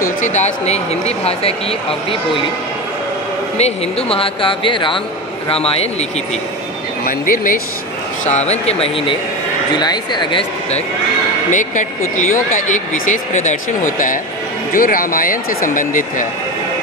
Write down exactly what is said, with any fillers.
तुलसीदास ने हिंदी भाषा की अवधी बोली में हिंदू महाकाव्य राम रामायण लिखी थी। मंदिर में सावन के महीने जुलाई से अगस्त तक में कठपुतलियों का एक विशेष प्रदर्शन होता है जो रामायण से संबंधित है।